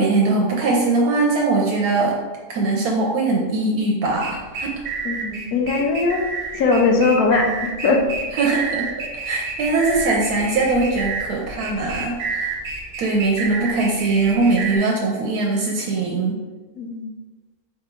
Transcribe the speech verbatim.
每天都很不开心的话，这样我觉得可能生活会很抑郁吧。嗯，应该会啊，虽然我没有说过嘛。哎，但是想想一下都会觉得可怕嘛。对，每天都不开心，然后每天又要重复一样的事情。